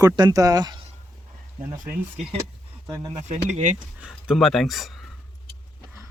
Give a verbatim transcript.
ಕೊಟ್ಟಂಥ ನನ್ನ ಫ್ರೆಂಡ್ಸ್ಗೆ ನನ್ನ ಫ್ರೆಂಡ್ಗೆ ತುಂಬ ಥ್ಯಾಂಕ್ಸ್.